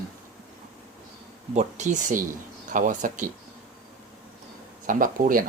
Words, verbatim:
บทที่สี่คาวาซากิสำหรับผู้เรียน